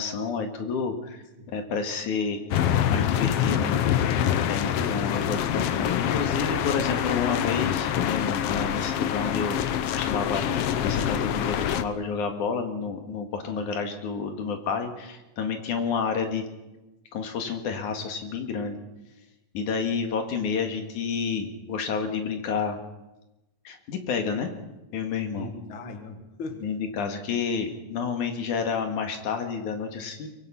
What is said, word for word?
ação, aí tudo, eh, parece ser mais divertido, né. É muito bom, eu gosto bastante. Inclusive, por exemplo, uma vez, eh, na nesse lugar onde eu costumava nessa casa onde eu costumava jogar bola, no no portão da garagem do do meu pai, também tinha uma área de como se fosse um terraço, assim, bem grande. E daí, volta e meia, a gente gostava de brincar de pega, né, eu e meu irmão, Hum, ai amo. dentro de casa, que normalmente já era mais tarde da noite, assim